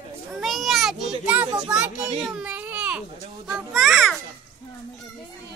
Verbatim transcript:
मेरा जीता पापा के रूम में है। पापा